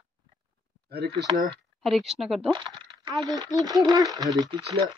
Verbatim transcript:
हरे कृष्णा हरे कृष्णा कर दो। हरे कृष्णा हरे कृष्णा